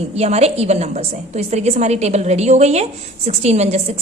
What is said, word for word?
ये हमारे even numbers हैं। तो इस तरीके से हमारी टेबल रेडी हो गई है। सिक्सटीन वन जा सिक्स